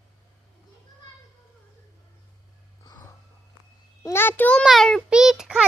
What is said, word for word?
না তোমার পিঠ